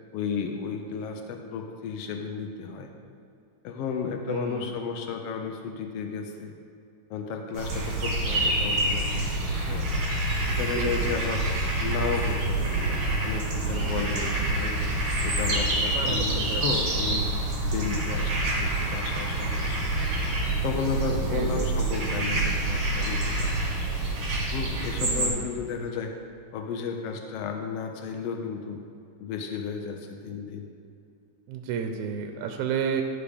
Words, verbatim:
ওই, ওই ক্লাসটা প্রক্সি হিসেবে নিতে হয়। এখন একটা মানুষ সমস্যার কারণে ছুটিতে গেছে। এখন তার ক্লাসটা তো করতে হবে কাউন্সিলরের সাথে, হ্যাঁ? দেখা যায় যে আবার নাও করতে পারি না। অনেক টিচার বলে যে, "ভাই এটা আমার ক্লাসটা নষ্ট করে দাও। আমি দেরিতে আসতেছি, বাসায় সমস্যা।" তখন আবার বলাও সম্ভব হয় না যে ক্লাসটা নিতে হবে। হুম? এসব কারণে কিন্তু দেখা যায় অফিসের কাজটা আমি না চাইলেও কিন্তু বেশি হয়ে যাচ্ছে দিন, দিন। জি, জি। আসলে